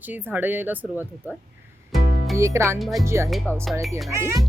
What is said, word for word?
ची झाडं यायला सुरुवात होतात. ही एक रानभाजी आहे पावसाळ्यात येणारी.